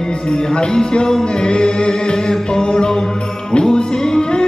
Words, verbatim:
是海上的波浪，有时。